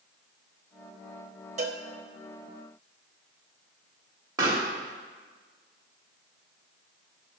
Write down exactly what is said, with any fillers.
(no speech)